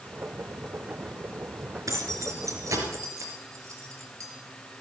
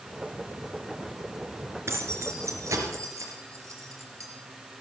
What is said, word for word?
(no speech)